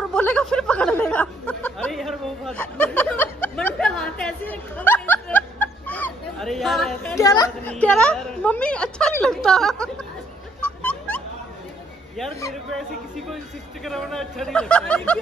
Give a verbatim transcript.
और बोलेगा फिर पकड़ लेगा। अरे यार वो बात मन पे हाथ ऐसे रखा। अरे यार कह रहा कह रहा मम्मी अच्छा नहीं लगता। यार मेरे पे ऐसे किसी को इंसिस्ट कराना अच्छा नहीं लगता।